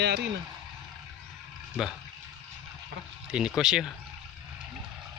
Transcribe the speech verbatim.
Hari na. Bah. Tinikos ya.